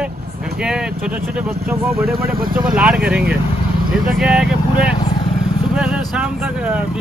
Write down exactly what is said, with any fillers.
घर के छोटे छोटे बच्चों को, बड़े बड़े बच्चों को लाड करेंगे। ये तो क्या है कि पूरे सुबह से शाम तक